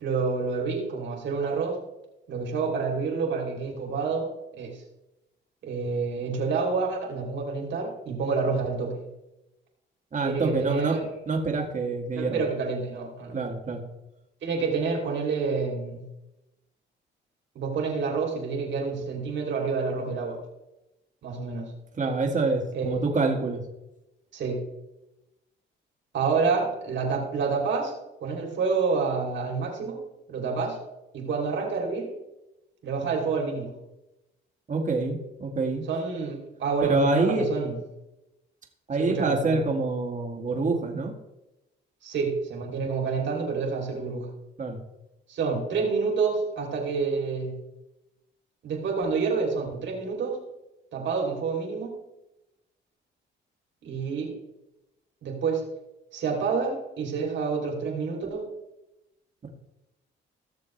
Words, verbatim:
Lo, lo hervís como hacer un arroz. Lo que yo hago para hervirlo, para que quede copado, es eh, echo el agua, la pongo a calentar y pongo el arroz al toque. Ah, al Tiene que toque, no, no, tener, no esperás que, que no hierva. espero que caliente, no, no, no. Claro, claro. Tiene que tener, ponerle, vos pones el arroz y te tiene que quedar un centímetro arriba del arroz del agua, más o menos. Claro, eso es como Eh, tú cálculos. sí. Ahora la, tap- la tapás, pones el fuego a- al máximo, lo tapás y cuando arranca a hervir, le bajás el fuego al mínimo. Ok, ok. Son, ah bueno, Pero aparte ahí, son, ahí se deja de escucha, ser como burbujas, ¿no? sí, se mantiene como calentando, pero deja de hacer burbuja. Claro. Son tres minutos hasta que, después cuando hierve, son tres minutos, tapado con fuego mínimo, y después se apaga y se deja otros tres minutos